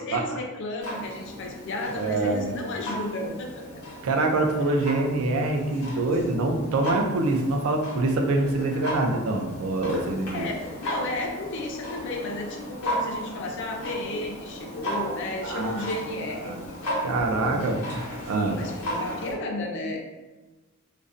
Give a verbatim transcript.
Eles reclamam que a gente faz piada, é. mas eles não ajudam. Cara, agora falou G N R, que doido. Não toma a polícia, não fala que polícia também não significa nada, então. Ou, significa... É, não, é polícia também, mas é tipo como se a gente falasse, ah, a P E que chegou, né? Chama de G N R. Caraca, ah. Mas